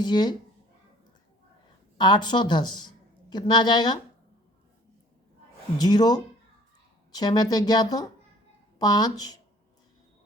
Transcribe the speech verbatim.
ये आठ सौ दस कितना आ जाएगा, जीरो, छः में तो गया तो पाँच,